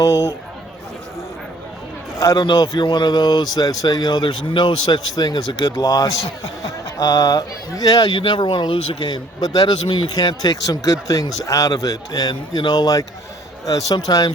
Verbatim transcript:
So I don't know if you're one of those that say, you know, there's no such thing as a good loss. uh, yeah, you never want to lose a game, but that doesn't mean you can't take some good things out of it. And, you know, like uh, sometimes